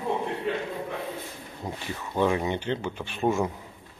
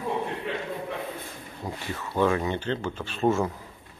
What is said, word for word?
Никаких вложений не требует, обслужен.